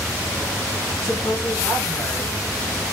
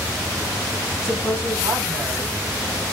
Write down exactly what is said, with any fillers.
Suppose we have her.